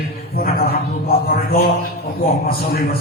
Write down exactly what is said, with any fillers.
Kung nakahambog pa ako rin ko, Allahumma salli wa